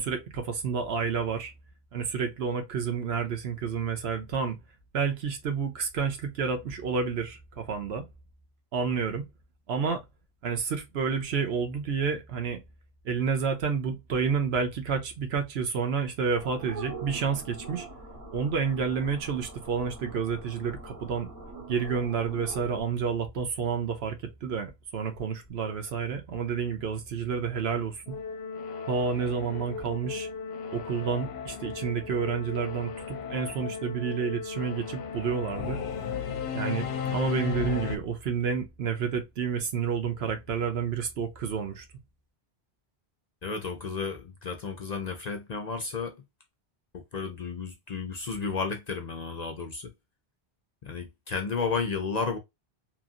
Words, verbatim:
sürekli kafasında aile var. Hani sürekli ona kızım, neredesin kızım vesaire. Tamam, belki işte bu kıskançlık yaratmış olabilir kafanda. Anlıyorum. Ama hani sırf böyle bir şey oldu diye hani eline zaten bu dayının belki kaç birkaç yıl sonra işte vefat edecek bir şans geçmiş. Onu da engellemeye çalıştı falan, işte gazetecileri kapıdan geri gönderdi vesaire. Amca Allah'tan son anda fark etti de sonra konuştular vesaire. Ama dediğim gibi gazetecilere de helal olsun. Ta ne zamandan kalmış okuldan işte içindeki öğrencilerden tutup en son işte biriyle iletişime geçip buluyorlardı. Yani ama benim dediğim gibi o filmden nefret ettiğim ve sinir olduğum karakterlerden birisi de o kız olmuştu. Evet, o kızı zaten o kızdan nefret etmeyen varsa çok böyle duygusuz, duygusuz bir varlık derim ben ona daha doğrusu. Yani kendi baban yıllar